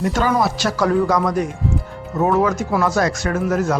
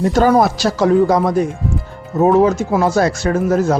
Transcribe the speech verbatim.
मित्रांनो, आजच्या कलियुगामध्ये रोडवरती कोणाचा ॲक्सिडेंट जरी झाला